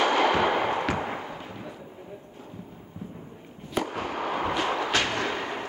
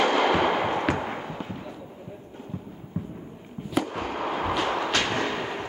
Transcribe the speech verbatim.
(no speech)